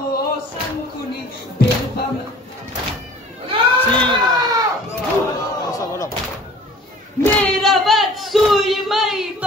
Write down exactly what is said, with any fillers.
Mira, Batsuy,